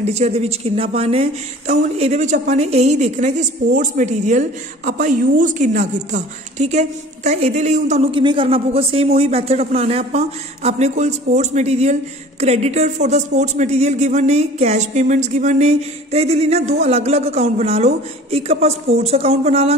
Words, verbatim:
Expenditure दे विच किन्ना पाना है। तो हुण इहदे विच आपां ने यही देखना है कि स्पोर्ट्स मटीरियल आपां यूज़ किन्ना कीता, ठीक है। तो इहदे लई हुण तुहानूं किवें करना पऊगा, सेम वही मैथड अपनाना है। आपां अपने कोल sports material creditor for the sports material given ने, कैश पेमेंट्स गिवन ने, तो इहदे लई ना दो अलग अलग अकाउंट बना लो। एक आपां स्पोर्ट्स अकाउंट बना लांगे